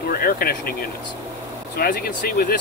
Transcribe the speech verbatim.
were air conditioning units. So as you can see with this